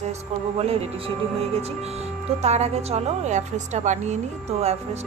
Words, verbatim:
Exercise করবো বলে ready shady হয়ে গেছি। তো তার আগে চলো অ্যাফ্রেশটা বানিয়ে নিই। তো অ্যাফ্রেশ